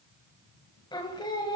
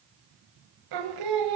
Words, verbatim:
I'm good.